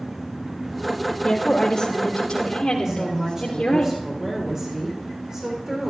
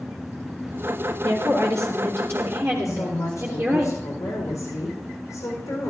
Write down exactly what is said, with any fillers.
Ya, aku ada sebenarnya cicitnya ada sih yang macet, Most you're right. schools for rare whiskey, so thorough